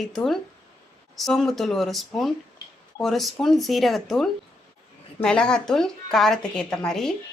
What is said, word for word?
தூள், சோம்புத்தூள் ஒரு ஸ்பூன், ஒரு ஸ்பூன் சீரகத்தூள், மிளகாத்தூள் காரத்துக்கு ஏற்ற மாதிரி,